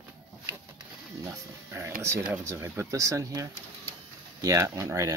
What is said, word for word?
Nothing. Alright, let's see what happens if I put this in here. Yeah, it went right in.